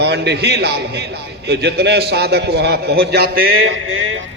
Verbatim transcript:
ही लाल है। तो जितने साधक वहां पहुंच जाते